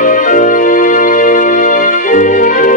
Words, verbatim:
(no speech)